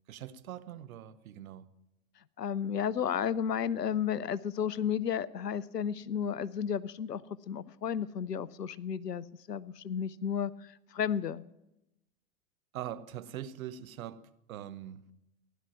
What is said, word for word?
Geschäftspartnern oder wie genau? Ähm, ja, so allgemein, ähm, we also, Social Media heißt ja nicht nur also, sind ja bestimmt auch trotzdem auch Freunde von dir auf Social Media. Es ist ja bestimmt nicht nur Fremde. Ah, tatsächlich, ich habe, ähm